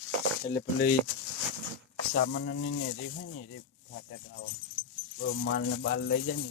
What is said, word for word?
એટલે પેલી સામાન ની નેરી હોય ને એ ફાટક આવે માલ ને બાલ લઈ જાય ને